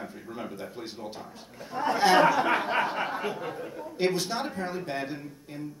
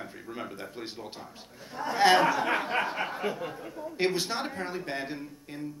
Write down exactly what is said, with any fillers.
country. Remember that, please, at all times. And it was not apparently banned in, in